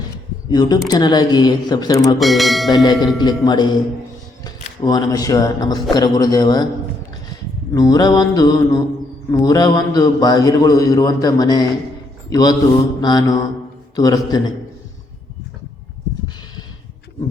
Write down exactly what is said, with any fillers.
YouTube channel ಆಗಿ subscribe ಮಾಡ್ಕೊಳ್ಳಿ, bell icon click ಮಾಡಿ. ಓ ನಮಃ ಶಿವ. ನಮಸ್ಕಾರ ಗುರುದೇವ. ನೂರ ಒಂದು ನೂರ ಒಂದು ಬಾಗಿಲುಗಳು ಇರುವಂಥ ಮನೆ ಇವತ್ತು ನಾನು ತೋರಿಸ್ತೇನೆ.